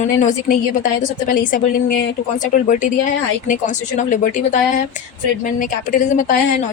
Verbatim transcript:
उन्होंने नोजिक ने ये बताया, तो सबसे पहले इसाबेलिन ने टू कॉन्सेप्ट ऑफ लिबर्टी दिया है, हाइक ने कॉन्स्टिट्यूशन ऑफ लिबर्टी बताया है, फ्रीडमैन ने कैपिटलिज्म बताया है,